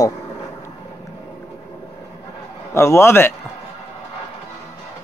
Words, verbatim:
I love it.